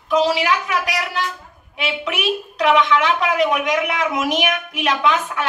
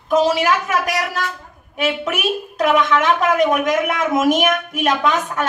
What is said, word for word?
Comunidad fraterna, el P R I trabajará para devolver la armonía y la paz a la